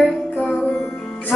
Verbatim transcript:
Go.